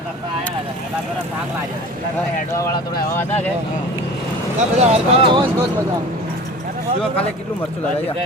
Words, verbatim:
ખાલી કેટલું મરચું લાગે